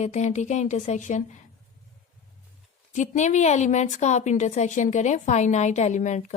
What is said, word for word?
लेते हैं, ठीक है। इंटरसेक्शन, जितने भी एलिमेंट्स का आप इंटरसेक्शन करें फाइनाइट एलिमेंट का